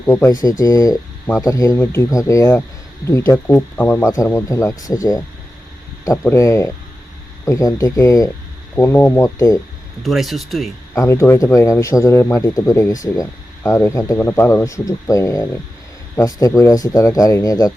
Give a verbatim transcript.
ও পাইছে যে মাথার হেলমেট দুই ভাগ হইয়া দুইটা কূপ আমার মাথার মধ্যে লাগছে যে। তারপরে ওইখান থেকে কোনো মতে দৌড়াইছিস তুই? আমি দৌড়াইতে পারি না, আমি সজলের মাটিতে পড়ে গেছি গা, আর ওইখান থেকে কোনো পালানোর সুযোগ পাইনি। আমি রাস্তায় পড়ে আছি, তারা গাড়ি নিয়ে যাচ্ছে।